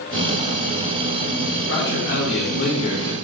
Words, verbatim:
Roger Elliott lingered